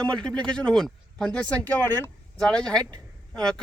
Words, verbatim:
multiplication होऊन फांद्याची संख्या वाढेल, झाडाची हाईट